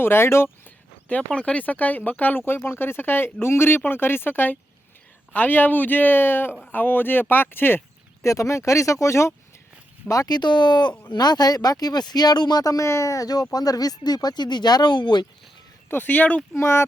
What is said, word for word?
રાયડો તે પણ કરી શકાય, બકાલું કોઈ પણ કરી શકાય, ડુંગળી પણ કરી શકાય। આવી આવું જે આવો જે પાક છે તે તમે કરી શકો છો। બાકી તો ના થાય। બાકી શિયાળુમાં તમે જો પંદર વીસ દી પચીસ દી જારવવું હોય તો શિયાળુમાં